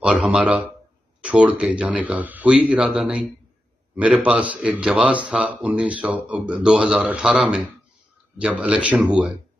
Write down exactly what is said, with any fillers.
और हमारा छोड़ के जाने का कोई इरादा नहीं। मेरे पास एक जवाब था उन्नीस सौ दो हजार अठारह में जब इलेक्शन हुआ है,